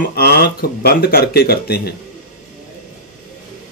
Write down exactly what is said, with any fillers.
आंख बंद करके करते हैं।